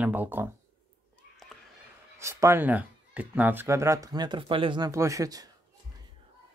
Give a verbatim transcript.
Балкон. Спальня пятнадцать квадратных метров, полезная площадь.